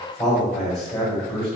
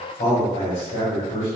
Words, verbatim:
followed by a staggered burst